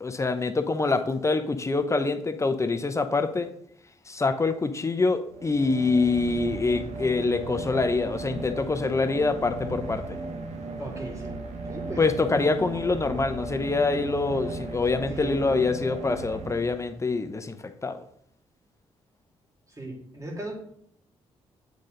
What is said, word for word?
o sea, meto como la punta del cuchillo caliente, cauterizo esa parte, saco el cuchillo y, y, y le coso la herida, o sea, intento coser la herida parte por parte. Ok, sí. Pues tocaría con hilo normal, no sería hilo, obviamente el hilo había sido procesado previamente y desinfectado. Sí, en ese caso,